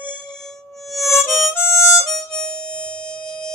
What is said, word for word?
(no speech)